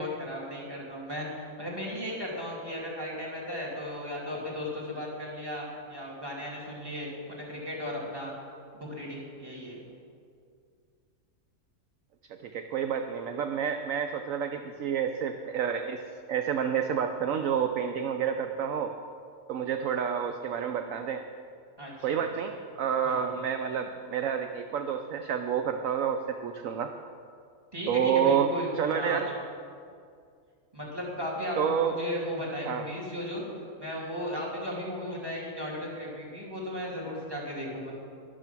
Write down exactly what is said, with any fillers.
बहुत खराब नहीं करता हूँ मैं। मैं मेनली यही करता हूँ कि अगर खाली टाइम रहता है तो या तो अपने दोस्तों से बात कर लिया या गाने आने सुन लिए, वरना क्रिकेट और अपना बुक रीडिंग, यही है। अच्छा ठीक है, कोई बात नहीं। मतलब मैं मैं सोच रहा था कि किसी ऐसे अ, इस ऐसे बंदे से बात करूं जो पेंटिंग वगैरह करता हो, तो मुझे थोड़ा उसके बारे में बता दें। कोई अच्छा बात नहीं। अच्छा। हाँ अ, हाँ। मैं मतलब मेरा एक और दोस्त है, शायद वो करता होगा, उससे पूछ लूंगा। ठीक है ठीक है, तो बिल्कुल। चलो मैं यार। मतलब मतलब काफी तो आपने मुझे वो बताए हाँ मूवीज जो जो मैं वो आपने जो अभी मूवी बताई कि जॉन विक रेवरी की, वो तो मैं जरूर से जाके देखूंगा।